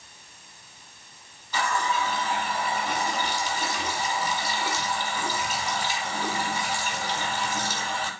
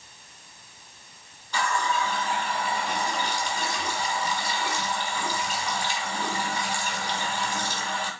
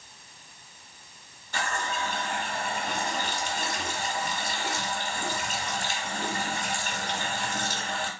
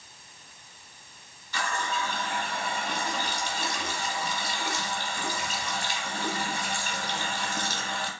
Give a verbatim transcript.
(no speech)